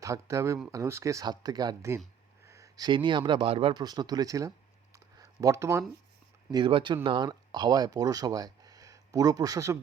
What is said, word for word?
থাকতে হবে মানুষকে সাত থেকে আট দিন, সেই নিয়ে আমরা বারবার প্রশ্ন তুলেছিলাম। বর্তমান নির্বাচন না হওয়ায় পৌরসভায় পুর প্রশাসক